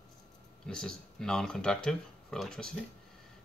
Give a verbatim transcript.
This is non-conductive for electricity.